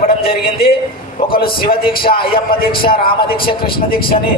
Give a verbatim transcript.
జరిగింది. ఒకరు శివ దీక్ష, అయ్యప్ప దీక్ష, రామ దీక్ష, కృష్ణ దీక్ష అని